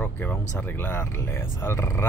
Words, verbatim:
Que vamos a arreglarles al